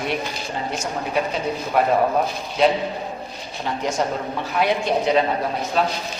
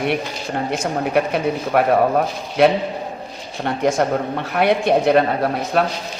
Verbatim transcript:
senantiasa mendekatkan diri kepada Allah dan senantiasa menghayati ajaran agama Islam